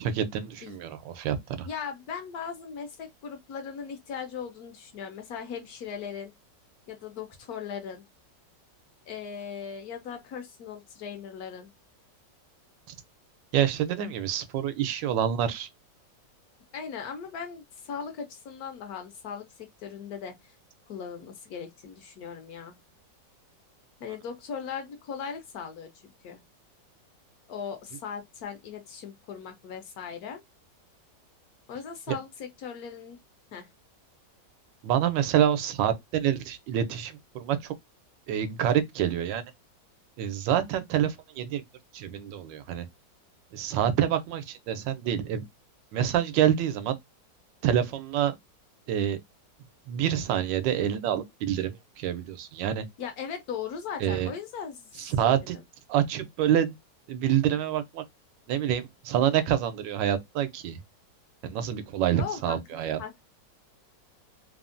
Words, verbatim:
hak ettiğini düşünmüyorum o fiyatlara. Ya ben bazı meslek gruplarının ihtiyacı olduğunu düşünüyorum. Mesela hemşirelerin ya da doktorların eee, ya da personal trainerların. Ya işte dediğim gibi sporu işi olanlar Aynen ama ben sağlık açısından da hani sağlık sektöründe de kullanılması gerektiğini düşünüyorum ya. Hani doktorlar bir kolaylık sağlıyor çünkü. O saatten iletişim kurmak vesaire. O yüzden ya sağlık sektörlerinin heh, bana mesela o saatten ileti- iletişim kurma çok e, garip geliyor. Yani e, zaten telefonun yedi yirmi dört cebinde oluyor. Hani e, saate bakmak için desen değil. E, mesaj geldiği zaman telefonuna e, bir saniyede eline alıp bildirimi okuyabiliyorsun. Yani ya evet doğru zaten. O e, yüzden saati söyledim. açıp böyle bildirime bakmak ne bileyim sana ne kazandırıyor hayatta ki? Yani nasıl bir kolaylık Yo hak, sağlıyor hayat? hak